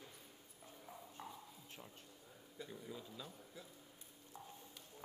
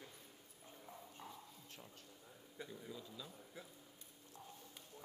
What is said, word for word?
Charge. You, you want it now? Yeah.